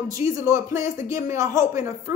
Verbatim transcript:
Jesus, Lord, plans to give me a hope and a future.